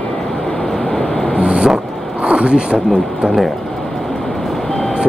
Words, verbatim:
ざっくりしたのいったね。